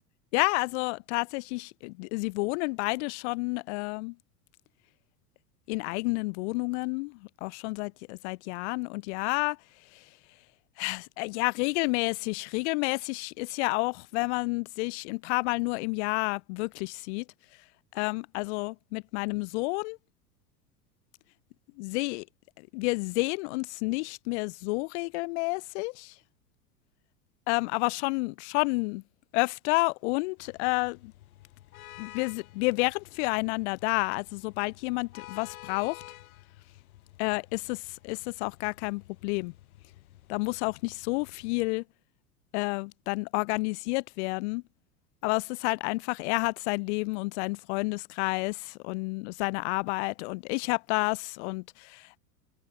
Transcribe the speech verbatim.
Ja, also tatsächlich, äh, sie wohnen beide schon ähm, in eigenen Wohnungen, auch schon seit, seit Jahren. Und ja, äh, ja, regelmäßig. Regelmäßig ist ja auch, wenn man sich ein paar Mal nur im Jahr wirklich sieht. Ähm, also mit meinem Sohn sehe, wir sehen uns nicht mehr so regelmäßig, ähm, aber schon, schon öfter und äh, wir, s- wir wären füreinander da. Also sobald jemand was braucht, äh, ist es, ist es auch gar kein Problem. Da muss auch nicht so viel äh, dann organisiert werden. Aber es ist halt einfach, er hat sein Leben und seinen Freundeskreis und seine Arbeit und ich habe das und